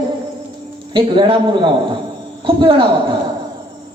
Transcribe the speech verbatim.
एक वेडा मुलगा होता, खूप वेडा होता.